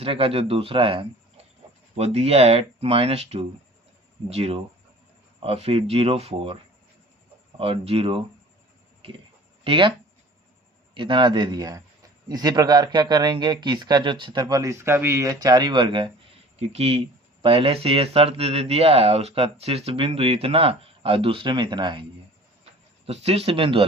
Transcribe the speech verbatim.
तीसरे का जो दूसरा है वो दिया है माइनस टू जीरो और फिर जीरो फोर और जीरो के, ठीक है, इतना दे दिया है। इसी प्रकार क्या करेंगे कि इसका जो क्षेत्रफल इसका भी ये चार ही वर्ग है, क्योंकि पहले से ये शर्त दे दिया है, उसका शीर्ष बिंदु इतना और दूसरे में इतना है ये, तो शीर्ष बिंदु